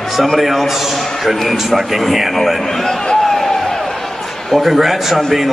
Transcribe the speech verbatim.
Somebody else couldn't fucking handle it. Well, congrats on being